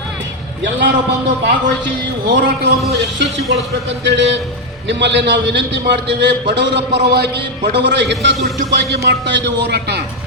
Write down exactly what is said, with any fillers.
ಎಲ್ಲರೂ ಬಂದು ಭಾಗವಹಿಸಿ ಈ ಹೋರಾಟವನ್ನು ಯಶಸ್ವಿಗೊಳಿಸ್ಬೇಕಂತೇಳಿ ನಿಮ್ಮಲ್ಲಿ ನಾವು ವಿನಂತಿ ಮಾಡ್ತೀವಿ. ಬಡವರ ಪರವಾಗಿ, ಬಡವರ ಹಿತದೃಷ್ಟಿಗಾಗಿ ಮಾಡ್ತಾ ಇದ್ದೀವಿ ಹೋರಾಟ.